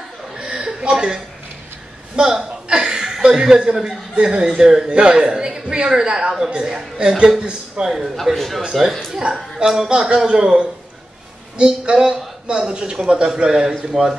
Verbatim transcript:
Okay. But, but you guys gonna be definitely there. Maybe. Oh, yeah. They can pre-order that album. Okay. So yeah. And get this prior later, right? Yeah. あのまあ彼女にからまあ後々コンバッターフライヤー入れてもらって。